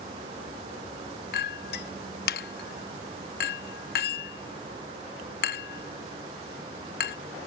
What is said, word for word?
(no speech)